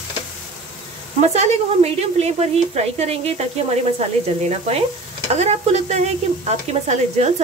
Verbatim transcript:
मसाले को हम मीडियम फ्लेम पर ही फ्राई करेंगे ताकि हमारे मसाले जलने ना पाए। अगर आपको लगता है कि आपके मसाले जल